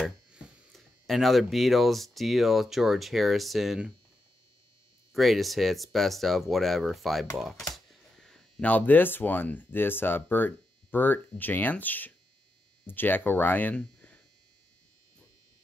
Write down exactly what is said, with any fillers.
Another Beatles deal, George Harrison. Greatest hits, best of, whatever, five bucks. Now this one, this uh, Bert, Bert Jansch, Jack O'Ryan.